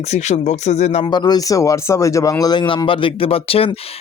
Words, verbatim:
description বক্সে যে number রয়েছে হোয়াটসঅ্যাপ, এই যে বাংলা লিঙ্ক নাম্বার দেখতে পাচ্ছেন,